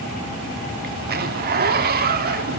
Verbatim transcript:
(no speech)